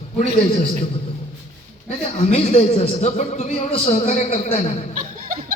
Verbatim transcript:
कुणी द्यायचं असतं? नाही ते आम्हीच द्यायचं असतं, पण तुम्ही एवढं सहकार्य करताय ना